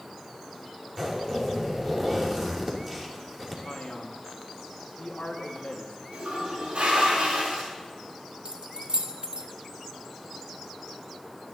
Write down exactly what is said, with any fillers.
The art of medicine.